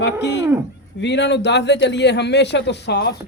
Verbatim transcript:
ਬਾਕੀ ਵੀਰਾਂ ਨੂੰ ਦੱਸਦੇ ਚੱਲੀਏ ਹਮੇਸ਼ਾ ਤੋਂ ਸਾਫ਼